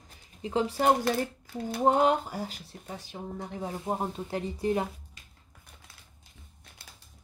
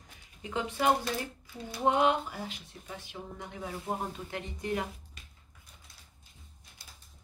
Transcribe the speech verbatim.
Et comme ça, vous allez pouvoir... Alors, je ne sais pas si on arrive à le voir en totalité là.